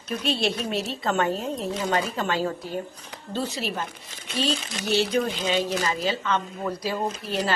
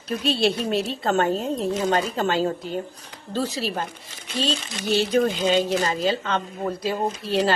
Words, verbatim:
क्योंकि यही मेरी कमाई है, यही हमारी कमाई होती है। दूसरी बात कि ये जो है ये नारियल, आप बोलते हो कि ये